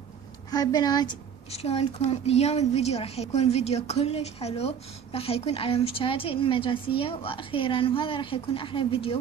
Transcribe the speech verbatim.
هاي بنات، شلونكم؟ اليوم الفيديو راح يكون فيديو كلش حلو، راح يكون على مشترياتي المدرسية، واخيرا وهذا راح يكون احلى فيديو